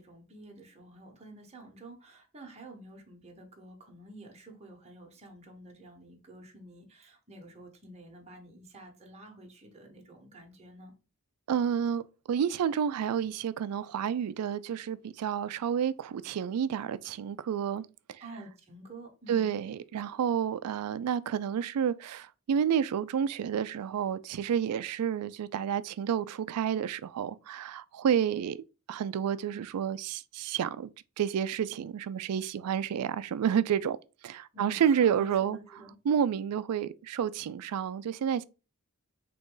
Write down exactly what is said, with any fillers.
这种毕业的时候很有特定的象征。那还有没有什么别的歌，可能也是会有很有象征的这样的一歌，是你那个时候听的，也能把你一下子拉回去的那种感觉呢？呃，我印象中还有一些可能华语的，就是比较稍微苦情一点儿的情歌。哦，情歌，嗯。对，然后，呃，那可能是因为那时候中学的时候，其实也是就大家情窦初开的时候，会很多就是说想想这这些事情，什么谁喜欢谁啊什么的这种。然后嗯，甚至有时候是的是的。莫名地会受情伤，就现在